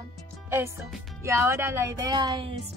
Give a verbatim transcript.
Eso. Y ahora la idea es